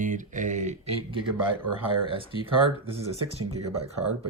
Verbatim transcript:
need a eight gigabyte or higher S D card. This is a sixteen gigabyte card, but